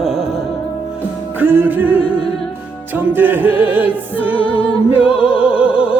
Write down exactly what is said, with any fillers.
그를 전대했으며